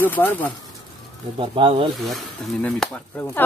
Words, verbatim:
Yo bárbaro. Es barbado él, fíjate. Terminé mi cuarto.